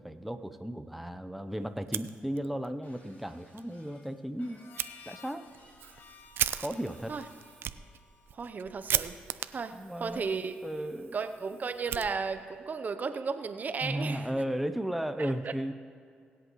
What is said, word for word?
phải lo cuộc sống của bà và về mặt tài chính. Đương nhiên lo lắng nhưng mà tình cảm người khác về mặt tài chính. Tại sao? Khó hiểu thật. Thôi, khó hiểu thật sự. Thôi, mà, thôi thì ừ. coi cũng coi như là cũng có người có chung góc nhìn với An. Ừ, nói chung là ừ, thì